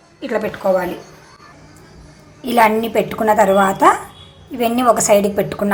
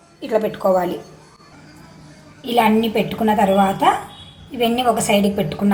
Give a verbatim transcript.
ఇట్లా పెట్టుకోవాలి. ఇలా అన్నీ పెట్టుకున్న తర్వాత ఇవన్నీ ఒక సైడ్కి పెట్టుకున్నాం.